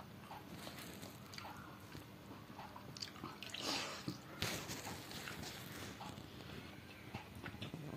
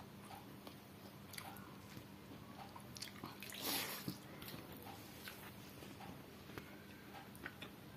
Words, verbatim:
(no speech)